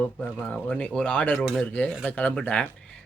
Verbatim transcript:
ஒன்று ஒரு ஆர்டர் ஒன்று இருக்குது, அதை கிளம்பிட்டேன்.